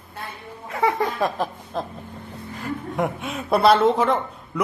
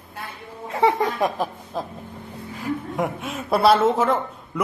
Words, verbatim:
ได้อยู่คนมารู้เขาต้อง